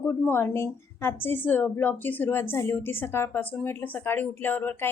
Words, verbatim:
Good morning. आजची ब्लॉगची सुरुवात झाली होती सकाळपासून. म्हटलं सकाळी उठल्याबरोबर काय